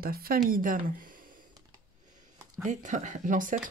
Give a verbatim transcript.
Ta famille d'âme est l'ancêtre